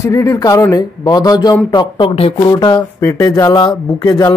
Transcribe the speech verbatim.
অ্যাসিডিটির কারণে বদহজম, টকটক ঢেকুর ওঠা, পেটে জ্বালা, বুকে জ্বালা,